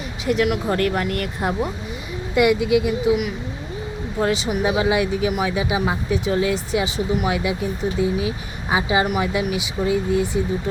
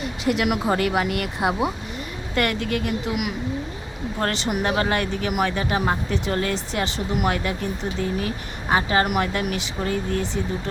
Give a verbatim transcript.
সেই জন্য ঘরেই বানিয়ে খাবো। তো এদিকে কিন্তু পরে সন্ধ্যাবেলা এদিকে ময়দাটা মাখতে চলে এসেছি। আর শুধু ময়দা কিন্তু দিইনি, আটা আর ময়দা মিক্স করেই দিয়েছি দুটো